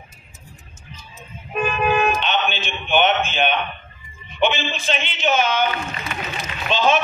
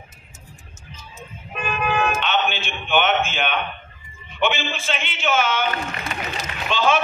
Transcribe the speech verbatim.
आपने जो जवाब दिया वो बिल्कुल सही जवाब, बहुत